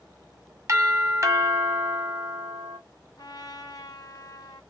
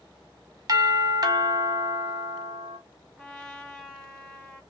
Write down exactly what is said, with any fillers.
(no speech)